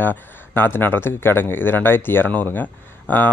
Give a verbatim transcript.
நாற்று நடுறதுக்கு கிடங்கு இது ரெண்டாயிரத்தி இரநூறுங்க.